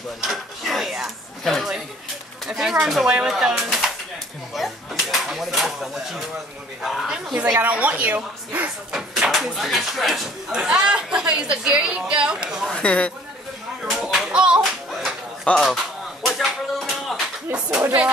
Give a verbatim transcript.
Oh yeah, totally. If he runs away with those, he's like, I don't want you. He's like, here you go. Oh. Uh oh. Watch out for little Noah. He's so adorable.